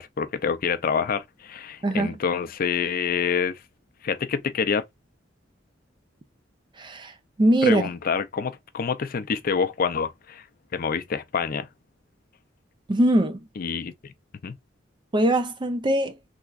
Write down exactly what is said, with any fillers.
porque tengo que ir a trabajar. Ajá. Entonces, fíjate que te quería Mira, preguntar cómo, cómo te sentiste vos cuando te moviste a España. ujú, y ujú, fue bastante.